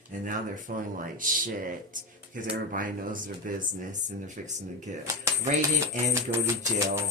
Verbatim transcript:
And now they're feeling like shit because everybody knows their business and they're fixing to get raided and go to jail.